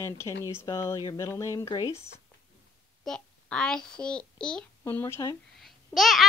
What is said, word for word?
And can you spell your middle name, Grace? D R C E. One more time. D R